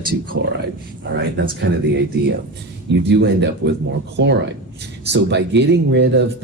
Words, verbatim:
two chloride. All right, that's kind of the idea. You do end up with more chloride. So by getting rid of